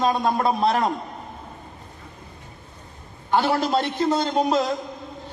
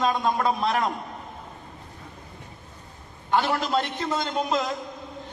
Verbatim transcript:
ാണ് നമ്മുടെ മരണം. അതുകൊണ്ട് മരിക്കുന്നതിന് മുമ്പ്